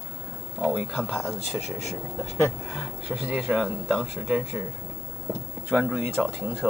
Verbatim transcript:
啊，我一看牌子确实是，但是实际上当时真是专注于找停车，